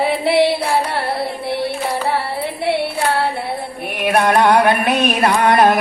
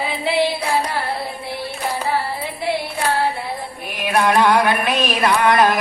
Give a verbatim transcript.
நெய்தான நெய்தான நெய்தான நெய்தான